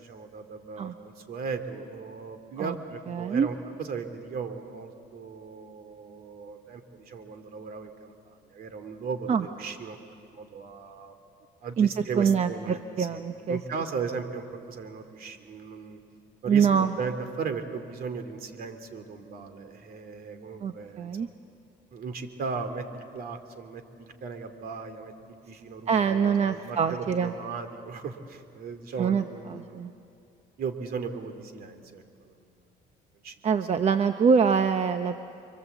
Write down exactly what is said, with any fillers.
diciamo da da da Ah. consueto, più che altro ecco era Okay. un qualcosa che dedicavo molto tempo, diciamo, quando lavoravo in Campania, che era un luogo dove Ah. riuscivo in qualche modo a a gestire questi momenti, Interconnetterti sì. anche, In sì. casa ad esempio è un qualcosa che non riusci non non riesco No. esattamente a fare perché ho bisogno di un silenzio tombale e comunque Okay. insomma in città metti il clacson, metti il cane che abbaia, metti il vicino Eh, non rumoroso, è il martello facile. pneumatico, ehm, diciamo, Non è mhmm, facile. io ho bisogno proprio di silenzio, ecco, non non ci Eh, vabbè, la natura è la